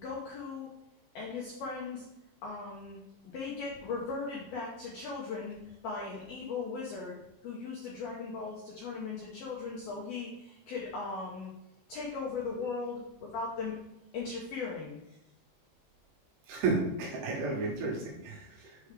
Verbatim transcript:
Goku and his friends, um, they get reverted back to children by an evil wizard who used the Dragon Balls to turn them into children so he could um, take over the world without them interfering. Kind of interesting.